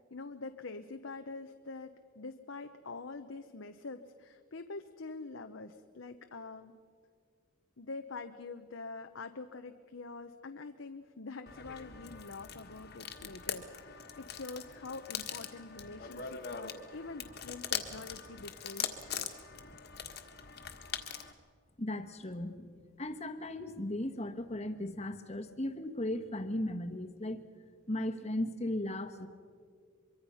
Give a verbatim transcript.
You know, the crazy part is that despite all these mess ups, people still love us. Like, um, they forgive the autocorrect chaos, and I think that's why we laugh about it later. It shows how important I'm running relationships out are, of. even when technology betrays us. That's true. And sometimes these autocorrect disasters even create funny memories. Like my friend still laughs